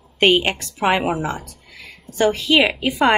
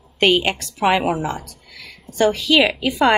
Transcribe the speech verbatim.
the x prime or not. So here, if I